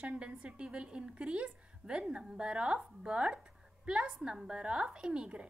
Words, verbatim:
density will increase with number of birth plus number of immigrant.